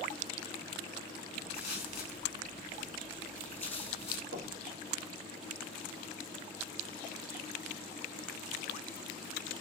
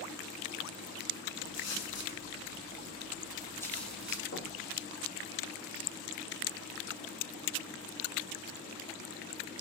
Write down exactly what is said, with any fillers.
(no speech)